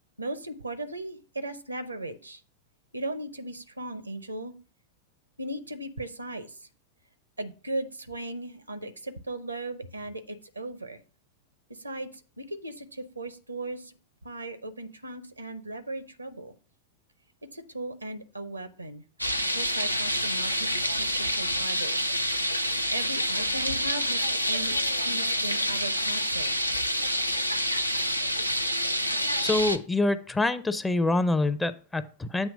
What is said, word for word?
Most importantly, it has leverage. You don't need to be strong, Angel. You need to be precise. A good swing on the occipital lobe and it's over. Besides, we could use it to force doors, pry open trunks, and leverage rubble. It's a tool and a weapon, multifunctional, and just future survival. Every item we have must earn its piece in our contract. So you're trying to say Ronald that at twenty